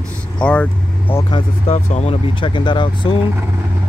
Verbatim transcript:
art, all kinds of stuff. So I'm gonna be checking that out soon.